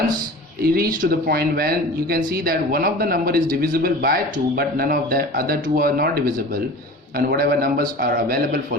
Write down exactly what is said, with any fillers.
once you reach to the point when you can see that one of the number is divisible by two but none of the other two are not divisible, and whatever numbers are available for